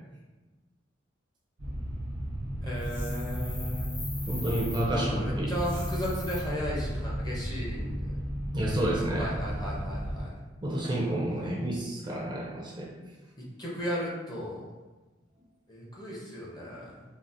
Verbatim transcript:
本当にパーカッションがめっちゃ複雑で速いし激しい。いや、そうですね。はいはいはいはい。元進行もね、ミスからかれまして。一曲やるとえぐいっすよね。